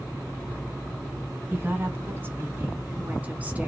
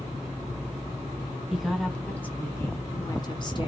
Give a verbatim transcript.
He got up from speaking and went upstairs.